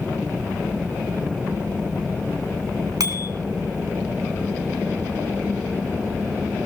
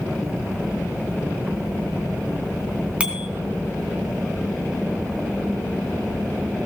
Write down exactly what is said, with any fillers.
(no speech)